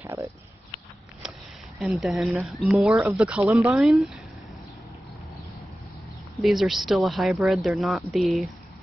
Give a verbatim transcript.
have it. And then more of the Columbine. These are still a hybrid. They're not the